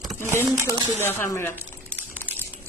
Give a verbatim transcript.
Ini sudah kamera.